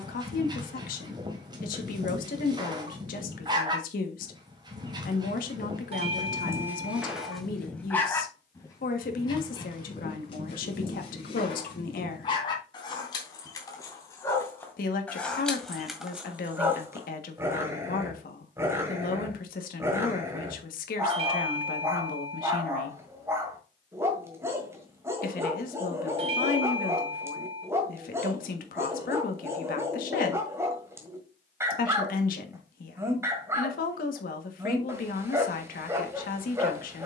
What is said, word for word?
Coffee in perfection, it should be roasted and ground just before it is used, and more should not be ground at a time when it is wanted for immediate use, or if it be necessary to grind more, it should be kept closed from the air. The electric power plant was a building at the edge of a large waterfall, the low and persistent roar of which was scarcely drowned by the rumble of machinery. If it is, we'll build a fine new building for it. If it don't seem to prosper, we'll give you back the shed. Special engine, he added. And if all goes well, the freight will be on the sidetrack at Chazy Junction